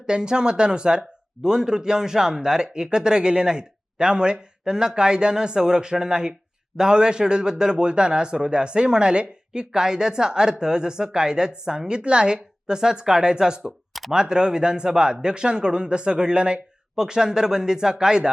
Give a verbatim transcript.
त्यांच्या मतानुसार दोन तृतीयांश आमदार एकत्र गेले नाहीत, त्यामुळे त्यांना कायद्यानं संरक्षण नाही। दहाव्या शेड्यूल बद्दल बोलताना सरोदे असेही म्हणाले की कायद्याचा अर्थ जसं कायद्यात सांगितलं आहे तसाच काढायचा असतो, मात्र विधानसभा अध्यक्षांकडून तसं घडलं नाही। पक्षांतर बंदीचा कायदा